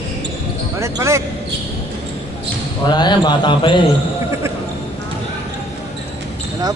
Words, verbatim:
Palit, palit! Wala yan, bata pa yan eh.